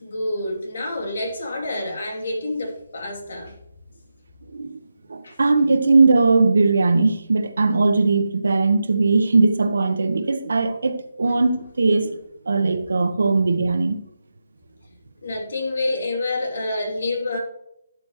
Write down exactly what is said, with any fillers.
Good. Now let's order. I'm getting the pasta. I'm getting the biryani, but I'm already preparing to be disappointed because I it won't taste uh, like a home biryani. Nothing will ever uh, live